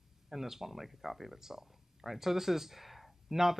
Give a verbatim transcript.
and this one will make a copy of itself. Right? So this is not